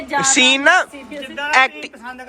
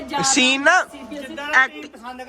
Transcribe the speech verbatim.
scene ਨਾ acting